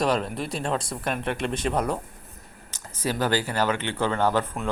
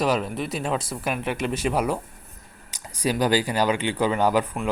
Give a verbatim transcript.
রাখতে পারবেন, দুই তিনটা হোয়াটসঅ্যাপ কানেক্ট রাখলে বেশি ভালো। সেমভাবে এখানে আবার ক্লিক করবেন, আবার ফোন